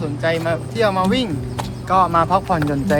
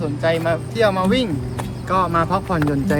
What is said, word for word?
สนใจมาเที่ยวมาวิ่งก็มาพักผ่อนหย่อนใจ